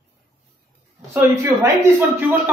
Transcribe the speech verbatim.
So if you write this one Q one